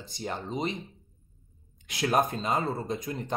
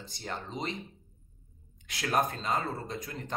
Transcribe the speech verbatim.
lui și la finalul rugăciunii